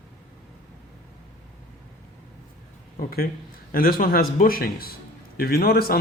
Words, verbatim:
Okay, and this one has bushings. If you notice on